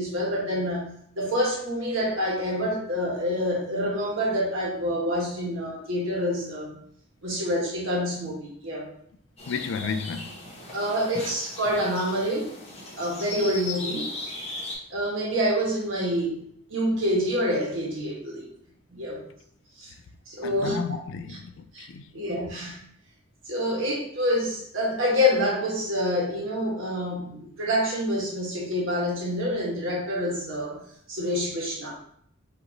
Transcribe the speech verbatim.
as well. But then uh, the first movie that I ever uh, uh, remember that I uh, watched in uh, theater is uh, mister Rajnikant's movie. Yeah, Which one? Which one? uh, it's called Anamale, a very old movie. Uh, maybe I was in my U K G or L K G, I believe. Yeah. So Anamali. Okay. yeah. So it was uh, again that was uh, you know um, production was mister K Balachandran and director is uh, Suresh Krishna.